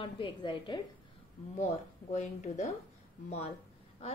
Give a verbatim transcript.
not be excited more going to the mall.